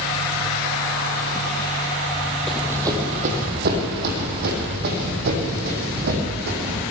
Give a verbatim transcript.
(no speech)